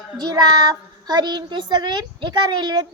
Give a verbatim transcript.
giraffe, हरिण ते सगळे एका रेल्वेत